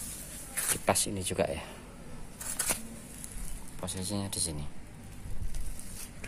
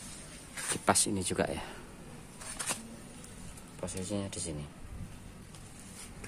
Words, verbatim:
Kipas ini juga ya. Posisinya di sini.